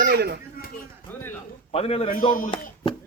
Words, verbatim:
பதினேழு ரெண்டு ஓவர் முடிச்சு